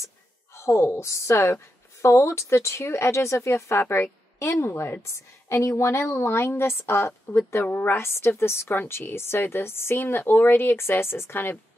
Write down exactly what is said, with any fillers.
hole. So fold the two edges of your fabric inwards, and you want to line this up with the rest of the scrunchies. So the seam that already exists is kind of